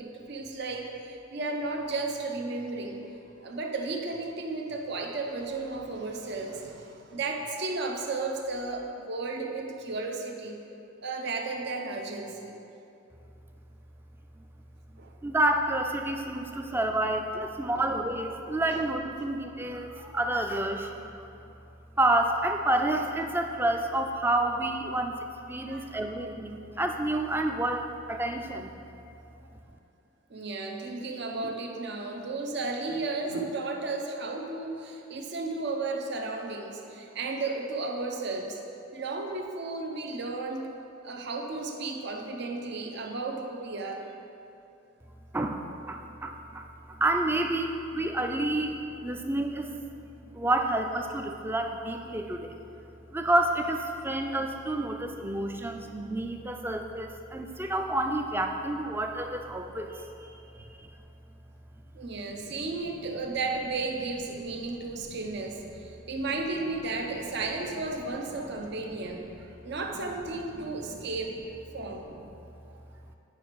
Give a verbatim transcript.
It feels like we are not just remembering, but reconnecting with a quieter version of ourselves that still observes the world with curiosity uh, rather than urgency. That curiosity seems to survive in small ways, like noticing details others rush past, and perhaps it's a trust of how we once experienced everything as new and worth attention. Yeah, thinking about it now, those early years taught us how to listen to our surroundings and to ourselves long before we learned uh, how to speak confidently about who we are. And maybe we early listening is what help us to reflect deeply today. Because it has trained us to notice emotions beneath the surface instead of only reacting to what is obvious. Yeah, seeing it uh, that way gives meaning to stillness, reminding me that silence was once a companion, not something to escape from.